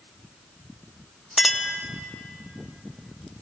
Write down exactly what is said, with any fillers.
(no speech)